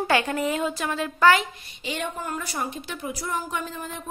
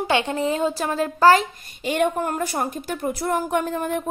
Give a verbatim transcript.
এখানে এ হচ্ছে আমাদের পাই। এইরকম আমরা সংক্ষিপ্ত প্রচুর অঙ্ক আমি তোমাদের